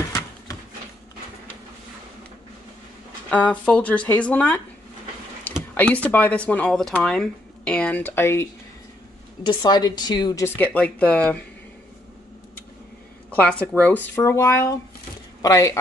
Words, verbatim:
uh, Folgers Hazelnut. I used to buy this one all the time, and I decided to just get like the classic roast for a while, but I